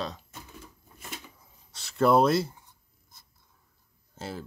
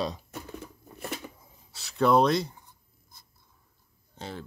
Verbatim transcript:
Uh, Scully. And